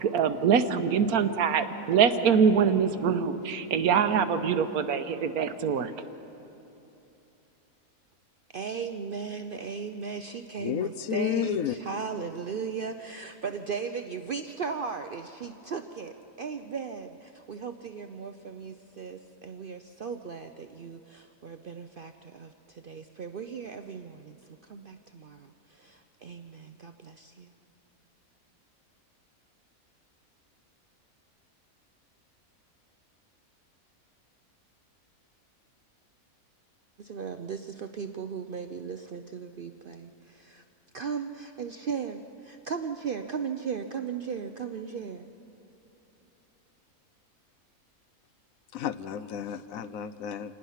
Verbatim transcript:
Uh, bless, I'm getting tongue-tied. Bless everyone in this room. And y'all have a beautiful day. Headed back to work. Amen, amen. She came on stage. Hallelujah. Brother David, you reached her heart and she took it. Amen. We hope to hear more from you, sis. And we are so glad that you were a benefactor of today's prayer. We're here every morning, so come back tomorrow. Amen. God bless you. This is for people who may be listening to the replay. Come and share. Come and share. Come and share. Come and share. Come and share. I love that. I love that.